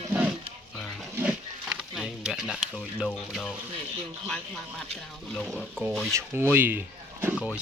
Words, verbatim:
nhưng vẽ đã rồi đồ đồ đồ côi chui côi